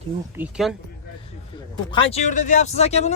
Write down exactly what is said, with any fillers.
Yo'q ekan. Qancha yurdi deyapsiz aka buni?